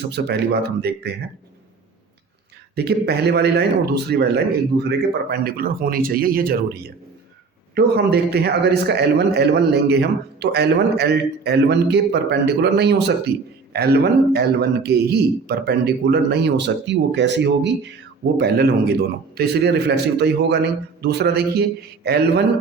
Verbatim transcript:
सबसे पहली बात हम देखते हैं। देखिए पहले वाली लाइन और दूसरी वाली लाइन एक दूसरे के परपेंडिकुलर होनी चाहिए, ये जरूरी है। तो हम देखते हैं अगर इसका एल वन एल वन लेंगे हम तो एल वन एल वन के परपेंडिकुलर नहीं हो सकती, एल वन एल वन के ही परपेंडिकुलर नहीं हो सकती। वो कैसी होगी, वो पैरेलल होंगे दोनों, तो इसलिए रिफ्लेक्सिव तो ये होगा नहीं। दूसरा देखिए एल वन